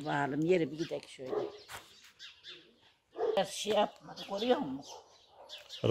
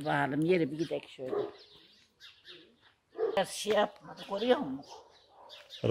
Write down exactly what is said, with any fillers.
Bakalım yeri bir gidelim şöyle. Şey yapmadı, görüyor musun?